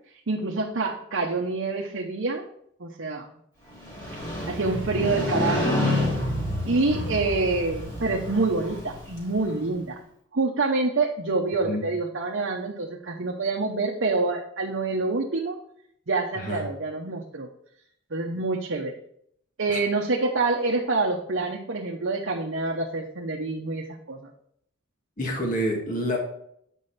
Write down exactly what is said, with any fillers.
Incluso hasta cayó nieve ese día, o sea, hacía un frío de carajo. Y, eh, pero es muy bonita, muy linda. Justamente llovió, lo que te digo, estaba nevando, entonces casi no podíamos ver, pero al lo, lo último ya se aclaró, ya nos mostró. Entonces, muy chévere. Eh, no sé qué tal eres para los planes, por ejemplo, de caminar, de hacer senderismo y esas cosas. Híjole, la